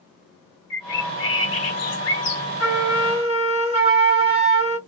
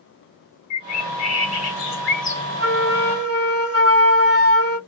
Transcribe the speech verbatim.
(no speech)